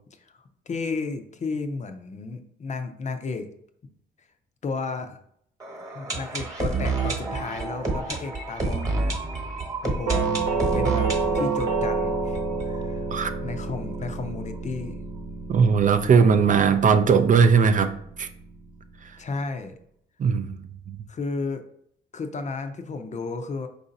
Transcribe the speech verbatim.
ที่ที่เหมือนนางนางเอกตัวนางเอกตัวแตกตอนสุดท้ายแล้วแล้วพระเอกตาบอดเนี่ยโอ้โหเป็นแบบที่จุดจันในคอมในคอมมูนิตี้โอ้แล้วคือมันมาตอนจบด้วยใช่ไหมครับใช่อืมคือคือตอนนั้นที่ผมดูคือ